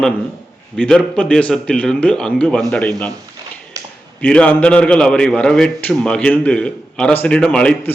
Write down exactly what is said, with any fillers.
விதர்ப்ப தேசத்திலிருந்து அங்கு வந்தடைந்தான். பிற அந்தணர்கள் அவரை வரவேற்று மகிழ்ந்து அரசனிடம் அழைத்து